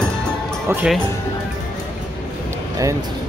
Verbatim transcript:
Okay. And